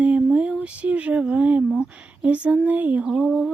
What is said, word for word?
Ми усі живемо, і за неї голови